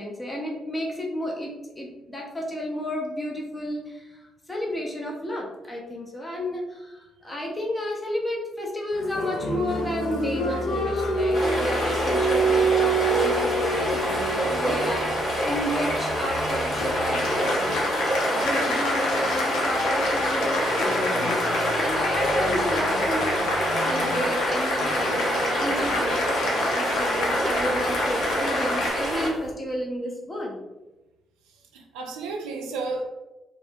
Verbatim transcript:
can say, and it makes it more it it that festival more beautiful celebration of love, I think so. And I think uh, celebrate festivals are much more than days of celebration, right? They are essential moments of community society. They enrich our friendship and traditions, build harmony and support one another, and inspire young to celebrate any each other's achievements and would like to experience every festival in this world. Absolutely. So